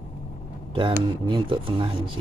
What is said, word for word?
dan ini untuk tengah ini sih.